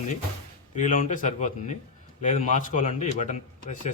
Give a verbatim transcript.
ఫ్రీలో ఉంటే సరిపోతుంది, లేదు మార్చుకోవాలండి ఈ బటన్ ప్రెస్ చేసి